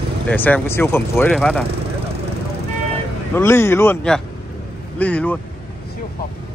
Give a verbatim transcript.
Để xem cái siêu phẩm chuối này phát nào. Nó lì luôn nha. Lì luôn. Siêu phẩm.